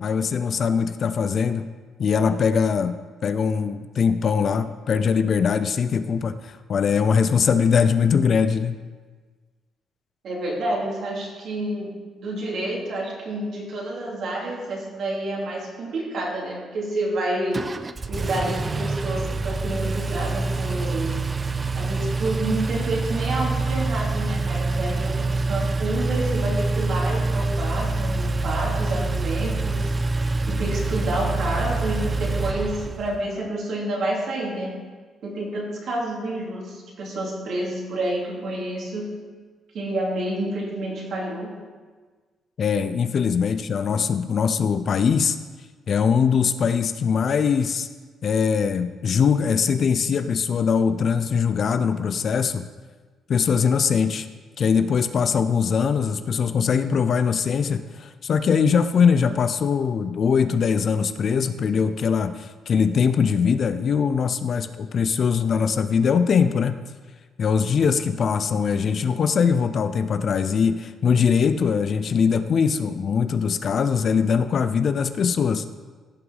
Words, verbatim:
aí você não sabe muito o que tá fazendo, e ela pega, pega um tempão lá, perde a liberdade sem ter culpa. Olha, é uma responsabilidade muito grande, né? É verdade, eu acho que do direito, acho que de todas as áreas, essa daí é a mais complicada, né? Porque você vai lidar ali com pessoas que estão sendo acusadas por, às vezes, por não ter feito nem algo de errado, né? Mas aí a pessoa acusa e você vai ter que ir lá e provar com fatos, argumentos, e tem que estudar o caso e depois para ver se a pessoa ainda vai sair, né? Porque tem tantos casos injustos de pessoas presas por aí que eu conheço que a lei infelizmente falhou. É, infelizmente, o nosso, o nosso país é um dos países que mais é, julga, é, sentencia a pessoa, dá o trânsito em julgado no processo, pessoas inocentes, que aí depois passa alguns anos, as pessoas conseguem provar a inocência, só que aí já foi, né? Já passou oito, dez anos preso, perdeu aquela, aquele tempo de vida, e o nosso mais precioso da nossa vida é o tempo, né? É os dias que passam e a gente não consegue voltar o tempo atrás. E no direito a gente lida com isso. Muito dos casos é lidando com a vida das pessoas.